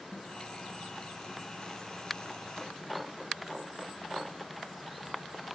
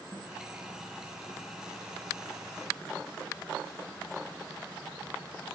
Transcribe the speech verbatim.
(no speech)